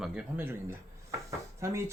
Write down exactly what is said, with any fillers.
관계 판매 중입니다. 삼이이칠